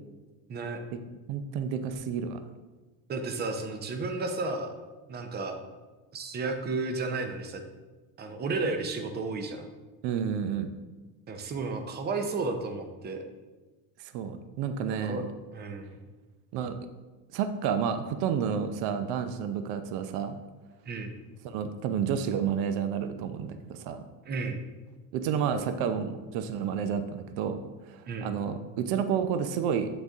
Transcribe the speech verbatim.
ね。え、本当にでかすぎるわ。だってさ、その自分がさ、なんか主役じゃないのにさ、あの、俺らより仕事多いじゃん。うんうんうん。なんかすごい、まあ、かわいそうだと思って。そう。なんかかわ、ね、うん、まあ、サッカー、まあ、ほとんどのさ、男子の部活はさ、うん、その、多分女子がマネージャーになると思うんだけどさ、うん、うちのまあ、サッカー部も女子のマネージャーだったんだけど、あうん、の、うちの高校ですごい、